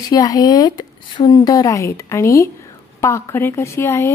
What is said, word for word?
कशी आहेत, सुंदर आहेत आणि पाखरे कशी आहेत,